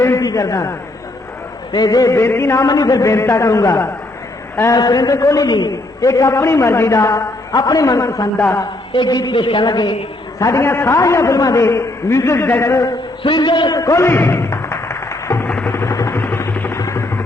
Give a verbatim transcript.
बेनती करदा ते जे बेनती ना मनी फिर बेनता करूंगा। सुरेंद्र कोहली जी एक अपनी मर्जी का अपनी मनपसंद का एक गीत पेश कर लगे साड़ियां सारिया फिल्मों के म्यूजिक डायरेक्टर सुरेंद्र कोहली।